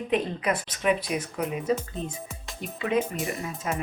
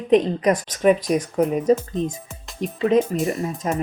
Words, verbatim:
అయితే ఇంకా సబ్స్క్రైబ్ చేసుకోలేదు ప్లీజ్ ఇప్పుడే మీరు నా ఛానల్